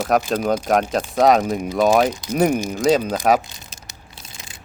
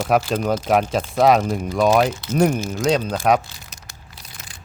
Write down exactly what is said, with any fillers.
นะครับจำนวนการจัดสร้างหนึ่งร้อยเอ็ดเล่มนะครับ